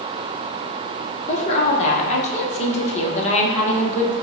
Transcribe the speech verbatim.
But for all that, I can't seem to feel that I am having a good